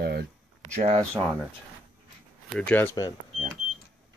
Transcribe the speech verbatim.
uh, jazz on it. You're a jazz man. Yeah.